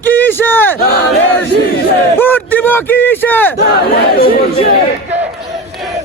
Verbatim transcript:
কিসে ভোট দিব কিসে